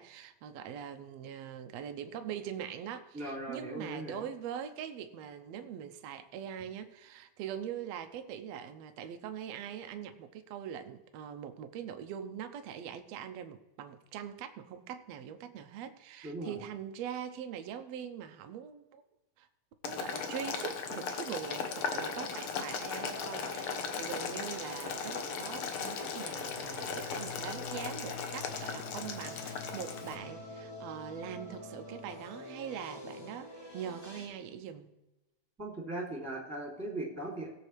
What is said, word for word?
ờ, gọi là ờ, gọi là điểm copy trên mạng đó. Rồi rồi, Nhưng hiểu hiểu mà hiểu. đối với cái việc mà nếu mà mình xài a i nhá, thì gần như là cái tỷ lệ mà tại vì con a i á, anh nhập một cái câu lệnh, ờ, một một cái nội dung nó có thể giải cho anh ra một, bằng một trăm cách mà không cách nào giống cách nào hết. Đúng Thì rồi. thành ra khi mà giáo viên mà họ muốn gọi là truy xuất được cái người này thật sự là có phải xài a i hay không, thì gần như là nó có đánh giá một cách gọi là công bằng. Một bạn ờ, làm thực sự cái bài đó hay là bạn đó nhờ con a i dễ dùm. Không, thực ra thì là à, cái việc đó thì